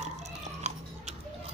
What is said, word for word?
(no speech)